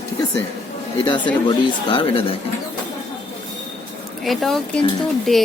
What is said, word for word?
ঠিক আছে, এটা আছে বডি স্কার্ফ, এটা দেখেন, এটাও কিন্তু